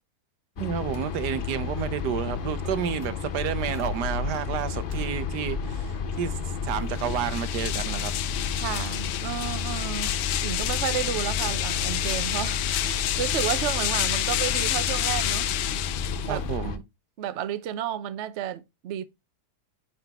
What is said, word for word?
นี่ครับผมตั้งแต่เอ็นเกมก็ไม่ได้ดูแล้วครับก็มีแบบสไปเดอร์แมนออกมาภาคล่าสุดที่ที่ที่สามจักรวาลมาเจอกันนะครับค่ะอ๋อหญิงก็ไม่ค่อยได้ดูแล้วค่ะหลังเอ็นเกมเพราะรู้สึกว่าช่วงหลังๆมันก็ไม่ดีเท่าช่วงแรกเนาะครับผมแบบออริจินอลมันน่าจะดี